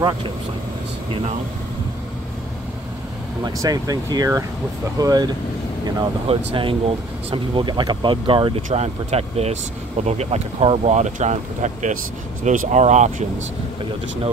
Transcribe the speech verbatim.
rock chips like this, you know. And like same thing here with the hood. You know, the hood's angled. Some people get like a bug guard to try and protect this, or they'll get like a carb rod to try and protect this. So those are options, but you'll just know